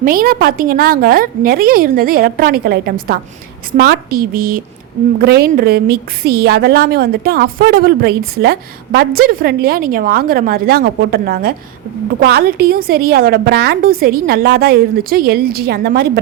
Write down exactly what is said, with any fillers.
மெயினாக பார்த்தீங்கன்னா அங்கே நிறைய இருந்தது எலக்ட்ரானிக்கல் ஐட்டம்ஸ் தான். ஸ்மார்ட் டிவி, கிரைண்டரு, மிக்சி அதெல்லாமே வந்துட்டு அஃபோர்டபுள் ப்ரைஸில் பட்ஜெட் ஃப்ரெண்ட்லியாக நீங்கள் வாங்குற மாதிரி தான் அங்கே போட்டிருந்தாங்க. குவாலிட்டியும் சரி அதோட பிராண்டும் சரி நல்லா தான் இருந்துச்சு. எல்ஜி அந்த மாதிரி